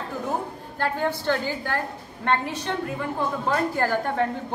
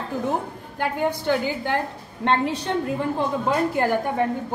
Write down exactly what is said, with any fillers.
to do that we have studied that magnesium ribbon को अगर burn किया जाता है when we